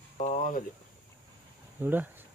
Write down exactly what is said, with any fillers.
Oh, gitu. Udah.